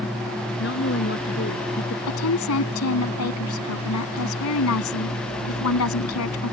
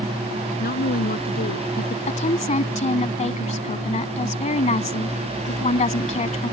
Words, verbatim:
Not knowing what to do, he could... A ten cent tin of Baker's coconut does very nicely if one doesn't care to